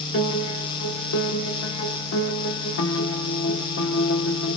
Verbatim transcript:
(no speech)